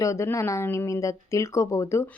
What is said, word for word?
ಇರೋದನ್ನು ನಾನು ನಿಮ್ಮಿಂದ ತಿಳ್ಕೊಬೋದು.